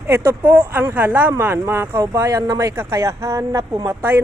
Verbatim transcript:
Ito po ang halaman mga kaubayan na may kakayahan na pumatay